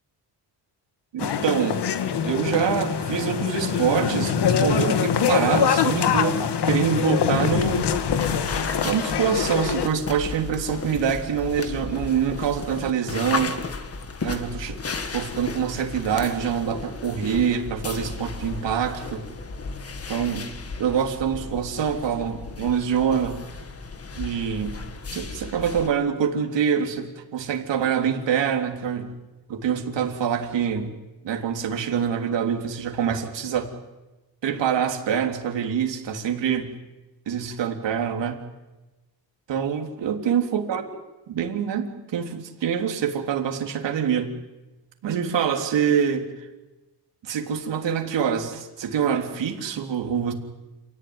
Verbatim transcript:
Então, eu já fiz outros esportes, muito parado, querendo voltar no, na musculação, assim, que é um esporte que a impressão que me dá é que não, lesão, não, não causa tanta lesão, né? Já estou ficando com uma certa idade, já não dá para correr, para fazer esporte de impacto. Então, eu gosto da musculação, que ela não, não lesiona, e você, você acaba trabalhando o corpo inteiro, você consegue trabalhar bem perna, que eu, eu tenho escutado falar que, né, quando você vai chegando na vida adulta, você já começa a precisar preparar as pernas para a velhice, tá sempre exercitando perna, né? Então, eu tenho focado bem, né? Tenho, que nem você, focado bastante em academia. Mas me fala, você, você costuma treinar que horas? Você tem um horário fixo ou você